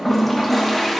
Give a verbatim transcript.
(no speech)